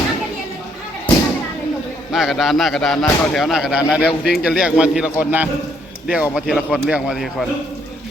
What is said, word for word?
หน้ากระดานหน้ากระดานนะเข้าแถวหน้ากระดานนะเดี๋ยวทิ้งจะเรียกมาทีละคนนะเรียกออกมาทีละคนเรียกมาทีละคน